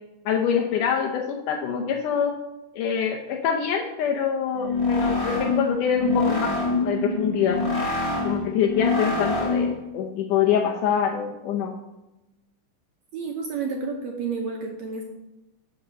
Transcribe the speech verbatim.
algo inesperado y te asusta, como que eso eh, está bien, pero, pero prefiero cuando tienen un poco más de profundidad, como que si te quedas pensando de o si podría pasar o, o no. Sí, justamente creo que opino igual que tú en